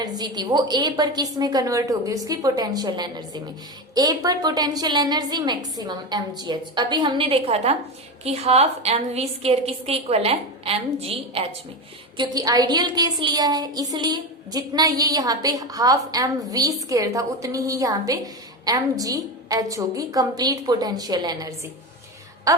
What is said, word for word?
Energy थी वो ए पर किस में कन्वर्ट होगी, उसकी पोटेंशियल एनर्जी में। ए पर potential energy maximum M G H. अभी हमने देखा था कि हाफ एम वी स्क्वायर किसके इक्वल है, एम जी एच में, क्योंकि आइडियल केस लिया है इसलिए जितना ये यहाँ पे हाफ एम वी स्क्वायर था उतनी ही यहाँ पे एम जी एच होगी कंप्लीट पोटेंशियल एनर्जी।